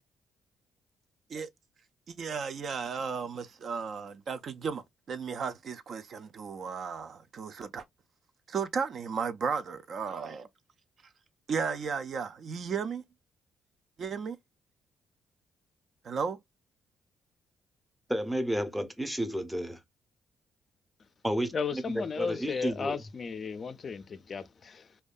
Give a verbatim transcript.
Yeah, yeah, yeah. Uh, Miss, uh, Doctor Jima, let me ask this question to uh, to Sultan. Sultani, my brother. Uh, yeah, yeah, yeah. You hear me? Hear me? Hello? Uh, maybe I've got issues with the. Oh, which There was maybe someone I've got an else issue uh, with. asked me, want to interject.